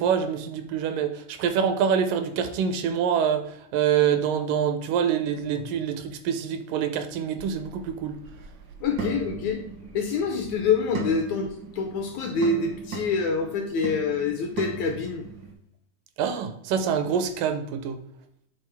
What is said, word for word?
fois, je me suis dit plus jamais. Je préfère encore aller faire du karting chez moi, euh, euh, dans, dans, tu vois, les, les, les, les trucs spécifiques pour les kartings et tout, c'est beaucoup plus cool. Ok, ok. Et sinon, si je te demande, t'en penses quoi des, des petits, euh, en fait, les, euh, les hôtels cabines? Ah, ça c'est un gros scam, poto.